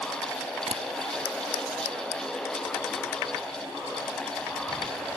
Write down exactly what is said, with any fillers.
(no speech)